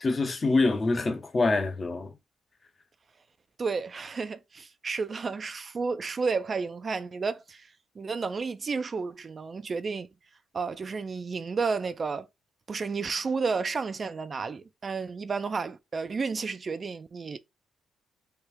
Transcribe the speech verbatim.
就是疏影会很快，是吧？对，是的，输输的也快，赢得快，你的你的能力、技术只能决定，呃，就是你赢的那个，不是你输的上限在哪里。但一般的话，呃，运气是决定你